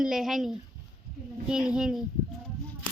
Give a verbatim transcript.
ह्यानी ह्यानी ह्यानी